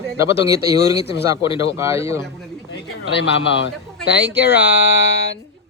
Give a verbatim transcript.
Dapat itong ihulingit mo sa ako ni Dako kayo. Aray mama. Thank you, Ron.